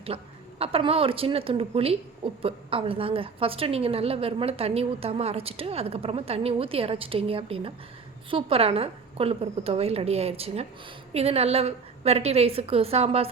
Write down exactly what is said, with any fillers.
சேர்த்துக்கலாம். அப்புறமா ஒரு சின்ன துண்டு புளி, உப்பு, அவ்வளோதாங்க. ஃபஸ்ட்டு நீங்கள் நல்ல வெறுமனை தண்ணி ஊற்றாமல் அரைச்சிட்டு அதுக்கப்புறமா தண்ணி ஊற்றி அரைச்சிட்டிங்க அப்படின்னா சூப்பரான கொள்ளுப்பருப்பு துவையல் ரெடி ஆயிடுச்சுங்க. இது நல்ல வெரைட்டி ரைஸுக்கு, சாம்பார்